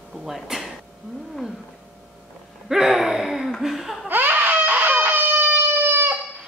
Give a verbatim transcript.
What? Mm.